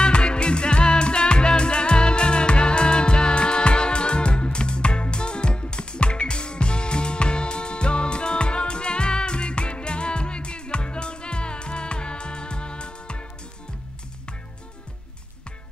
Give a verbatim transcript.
(no speech)